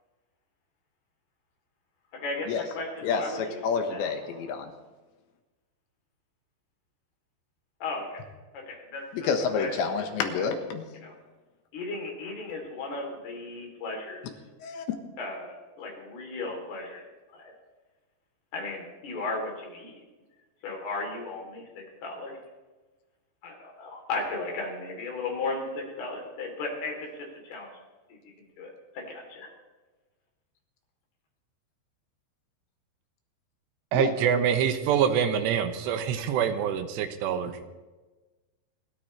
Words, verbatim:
Okay, I guess yes. my question yes, is six dollars a day to eat on. Oh, okay, okay. That's because that's somebody challenged me to do it. You know, eating eating is one of the pleasures, uh, like real pleasures in life. I mean, you are what you eat. So, are you only six dollars? I don't know. I feel like I'm maybe a little more than six dollars a day, but if it's just a challenge, see if you can do it. I gotcha. Hey, Jeremy, he's full of M and M's, so he's way more than six dollars.